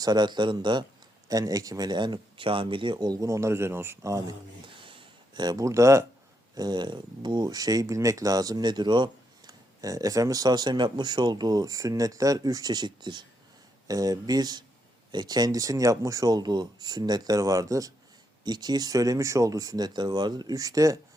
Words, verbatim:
salatların da en ekmeli, en kamili, olgun onlar üzerine olsun. Amin. Amin. Ee, burada e, bu şeyi bilmek lazım. Nedir o? E, Efendimiz sallallahu aleyhi ve sellem yapmış olduğu sünnetler üç çeşittir. E, bir, e, kendisinin yapmış olduğu sünnetler vardır. İki, söylemiş olduğu sünnetler vardır. Üç de